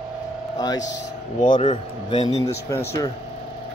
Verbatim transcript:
ice water vending dispenser.